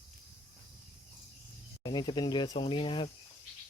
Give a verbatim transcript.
อันนี้จะเป็นเรือทรงนี้นะครับ